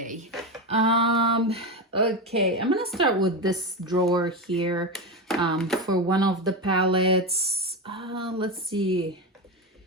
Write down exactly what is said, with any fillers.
Okay. Um, okay, I'm gonna start with this drawer here um, for one of the palettes. Uh, let's see.